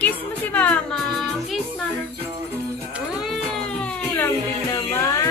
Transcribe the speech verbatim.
Kiss mo si Mama. Kiss, Mama. Mmm, lambing naman.